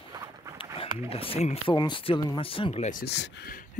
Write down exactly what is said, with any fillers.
And the same thorn still in my sunglasses.